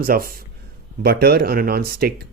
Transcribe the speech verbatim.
of butter on a non-stick